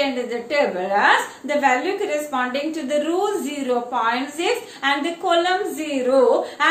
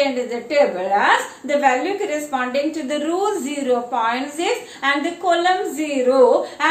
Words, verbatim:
and the table as the value corresponding to the row zero point six and the column zero.